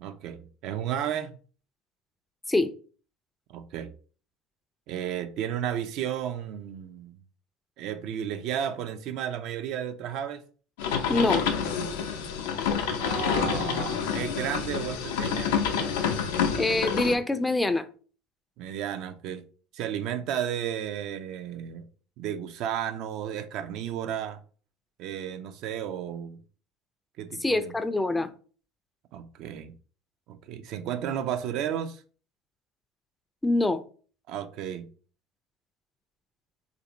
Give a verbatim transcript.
Ok. ¿Es un ave? Sí. Ok. Eh, ¿tiene una visión eh, privilegiada por encima de la mayoría de otras aves? No. ¿Es grande o es pequeña? Eh, diría que es mediana. Mediana, ok. ¿Se alimenta de, de gusanos, es carnívora? Eh, no sé, o qué Sí, tipo es de... carnívora. Ok, ok. ¿Se encuentra en los basureros? No. Ah, ok.